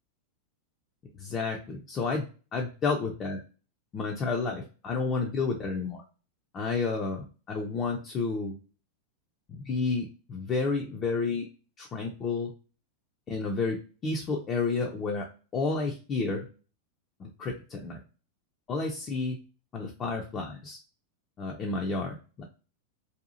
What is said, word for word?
Exactly. So I I've dealt with that my entire life. I don't wanna deal with that anymore. I, uh, I want to be very, very tranquil in a very peaceful area where all I hear are the crickets at night. All I see are the fireflies, uh, in my yard. Like